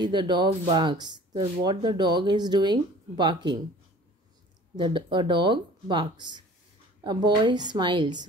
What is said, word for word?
The dog barks. The, what the dog is doing? Barking. The, a dog barks. A boy smiles.